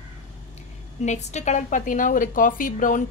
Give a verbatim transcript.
next colour பாத்தீங்கன்னா ஒரு coffee brown